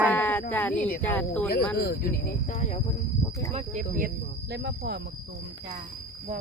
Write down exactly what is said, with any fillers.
จ้าจ้านี่จ้าตูนมันอยู่นี่นี่จ้าอย่าเพิ่นมาเก็บเห็ดเลยมาพ่อหมักตูมจ้า